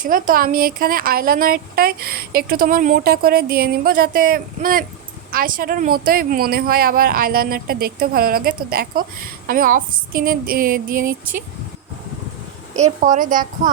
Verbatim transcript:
ছিল। তো আমি এখানে আইলাইনারটাই একটু তোমার মোটা করে দিয়ে নিব, যাতে মানে আইশ্যাডোর মতোই মনে হয়, আবার আইলাইনারটা দেখতেও ভালো লাগে। তো দেখো আমি অফ স্কিনে দিয়ে নিচ্ছি। এরপরে দেখো